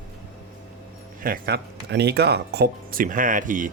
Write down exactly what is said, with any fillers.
ครับอันนี้ก็ครบสิบห้านาที